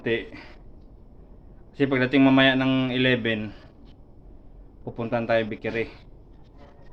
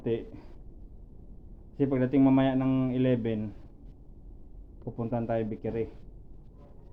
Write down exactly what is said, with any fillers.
Kasi pagdating mamaya ng eleven, pupuntahan tayo Bikiri.